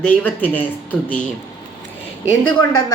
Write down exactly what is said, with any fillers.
ദൈവത്തിന് സ്തുതി. എന്തുകൊണ്ടെന്ന്